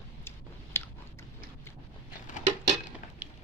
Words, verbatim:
(no speech)